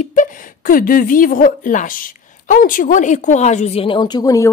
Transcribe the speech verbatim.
que de vivre lâche. أنتيغون est courageuse يعني أنتيغون هي